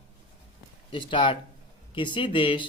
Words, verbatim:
Start. किसी देश